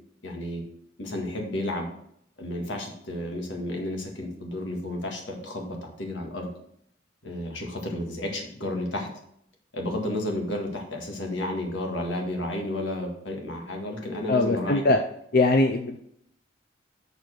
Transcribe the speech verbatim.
يعني مثلًا يحب يلعب ما ينفعش ت مثلًا بما إن أنا ساكن في الدور اللي فوق ما ينفعش تقعد تخبّط أو تجري على الأرض آآ عشان خاطر ما تزعجش الجار اللي تحت، بغض النظر إن الجار اللي تحت أساسًا يعني جار لا بيراعيني ولا فارق معاه حاجة، ولكن أنا آه، لازم بس أراعيه. أنت يعني ب